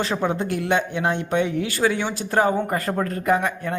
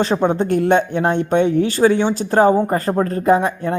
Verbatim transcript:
சந்தோஷப்படுறதுக்கு இல்லை. ஏன்னா இப்போ ஈஸ்வரியும் சித்ராவும் கஷ்டப்பட்டு இருக்காங்க. ஏன்னா